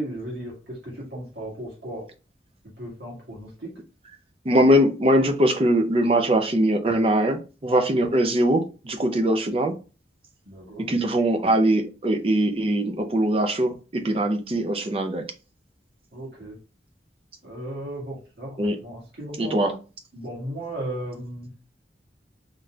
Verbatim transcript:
Je veux dire, qu'est-ce que tu penses par rapport au score? Tu peux faire un pronostic? Moi-même, moi-même, je pense que le match va finir un à un. On va finir un zéro du côté d'Arsenal. Et qu'ils vont aller et, et, et en prolongation et pénalité Arsenal gagne. Ok. Euh, bon, d'accord. Oui. Bon, et toi? Bon, moi, euh,